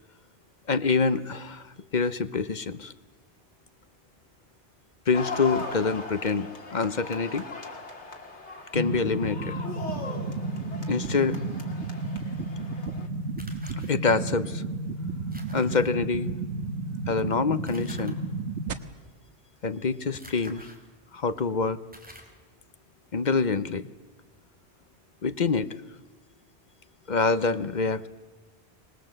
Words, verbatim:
and even leadership decisions. Prince two doesn't pretend uncertainty can be eliminated. Instead, it accepts uncertainty as a normal condition and teaches teams how to work intelligently within it rather than react